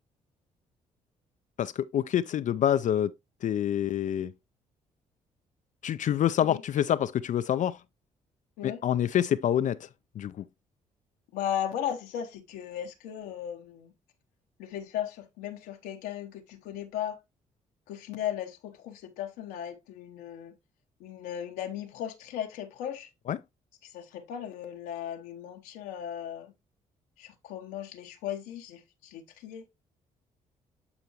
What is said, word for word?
Parce que OK, tu sais, de base, heu, tu es tu tu veux savoir, tu fais ça parce que tu veux savoir, mais Ouais. en effet, c'est pas honnête, du coup. Bah, voilà, c'est ça, c'est que est-ce que, hem, le fait de faire sur même sur quelqu'un que tu connais pas, qu'au final, elle se retrouve cette personne à être une, heu, une, heu, une amie proche, très, très proche, Ouais. est-ce que ça serait pas le la lui mentir, heu, sur comment je l'ai choisi, je l'ai f je l'ai trié?